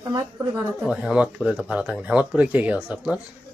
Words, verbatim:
হেমাদপুরে ভাড়া থাকেন। ও হেমাদপুরে তো ভাড়া থাকেন। হেমাদপুরে কে কে আছে আপনার?